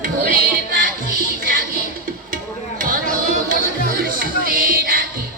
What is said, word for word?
ভোরের পাখি জাগে কত মধুর সুরে ডাকে।